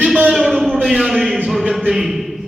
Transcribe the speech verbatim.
ഈമാനോടുകൂടെയാണ് ഈ സ്വർഗത്തിൽ